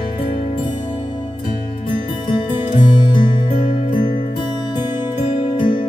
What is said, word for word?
(no speech)